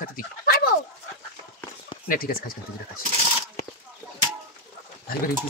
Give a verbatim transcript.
খাতি পারবো না ঠিক আছে খাস খাতি খাস ভাই ভাই